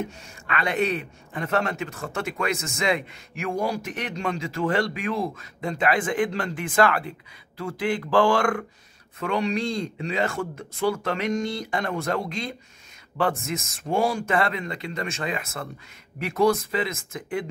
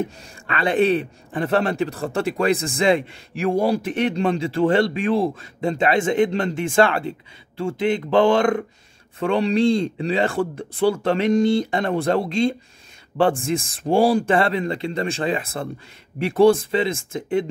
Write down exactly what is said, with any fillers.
على ايه؟ انا فاهمه انت بتخططي كويس ازاي. you want Edmund to help you، ده انت عايزه ادموند يساعدك. to take power from me، انه ياخد سلطه مني انا وزوجي. but this won't happen، لكن ده مش هيحصل. because first